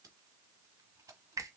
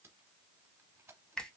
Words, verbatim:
(no speech)